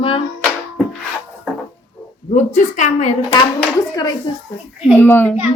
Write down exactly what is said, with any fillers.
मग रोजचीच काम आहे, काम रोजच करायचं असतं मग.